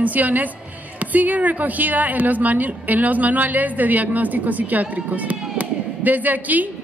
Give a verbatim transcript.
sigue recogida en los, manu en los manuales de diagnóstico psiquiátricos. Desde aquí